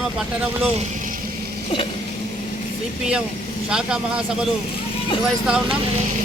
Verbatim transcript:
పట్టణంలో సిపిఎం శాఖ మహాసభలు నిర్వహిస్తూ ఉన్నాం.